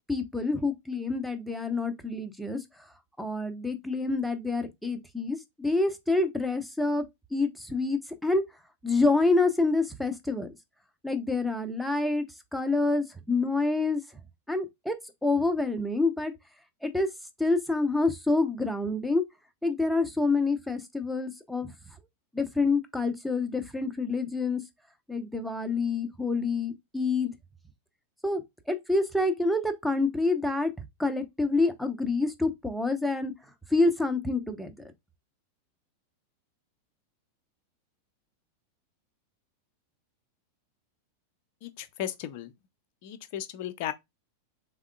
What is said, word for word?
people who claim that they are not religious, or they claim that they are atheists, they still dress up, eat sweets, and join us in these festivals. Like there are lights, colors, noise, and it's overwhelming, but it is still somehow so grounding. Like there are so many festivals of different cultures, different religions, like Diwali, Holi, Eid. So it feels like, you know, the country that collectively agrees to pause and feel something together. Each festival, each festival